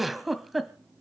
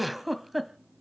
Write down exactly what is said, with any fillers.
(no speech)